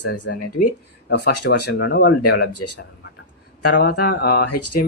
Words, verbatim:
అనేటివి ఫస్ట్ వర్షన్లోనే వాళ్ళు డెవలప్ చేశారనమాట. తర్వాత హెచ్టిఎంఎల్